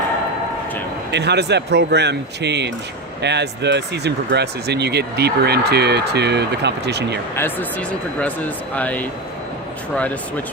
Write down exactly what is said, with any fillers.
Yeah. And how does that program change as the season progresses and you get deeper into to the competition here? As the season progresses, I try to switch